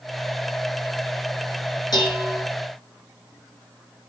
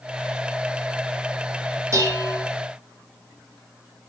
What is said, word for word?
(no speech)